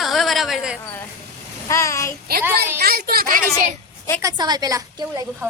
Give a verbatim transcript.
હવે બરાબર છે. હાય એક વાર કાલ તો ગાડી છે. એક જ સવાલ પેલા કેવું લાગ્યું ખાવા?